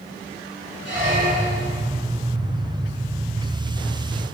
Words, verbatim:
(no speech)